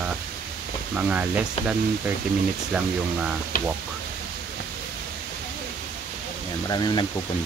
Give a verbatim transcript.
uh, mga less than thirty minutes lang yung uh, walk. Ayan, maraming nagpupunta.